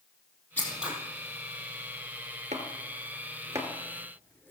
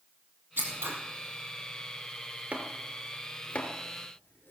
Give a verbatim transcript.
(no speech)